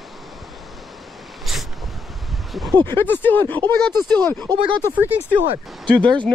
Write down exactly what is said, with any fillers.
Oh, it's a steelhead! Oh my god, it's a steelhead! Oh my god, it's a freaking steelhead! Dude, there's no